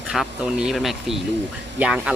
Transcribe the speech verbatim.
ครับตัวนี้เป็นแม็กสี่ลูกยาง